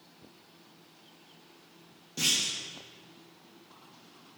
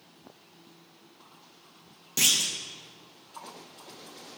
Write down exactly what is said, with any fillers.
(no speech)